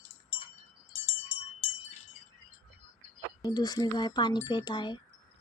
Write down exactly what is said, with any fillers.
दुसरी गाय पाणी पित आहे.